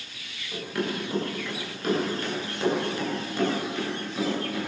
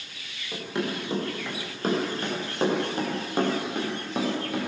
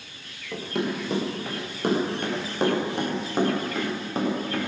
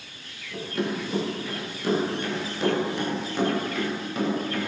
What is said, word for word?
(no speech)